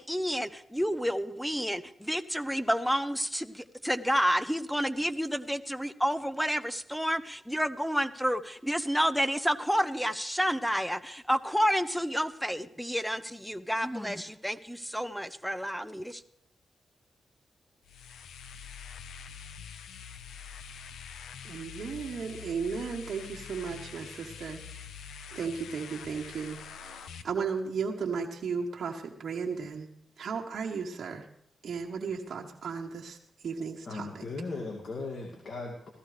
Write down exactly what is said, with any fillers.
in, you will win. Victory belongs to, to God. He's going to give you the victory over whatever storm you're going through. Just know that it's according to Shandaya, according to your faith, be it unto you. God bless you. Thank you so much for allowing me to share. Amen. Amen. Thank you so much, my sister. Thank you, thank you, thank you. I want to yield the mic to you, Prophet Brandon. How are you, sir? And what are your thoughts on this evening's topic? I'm good. I'm good. God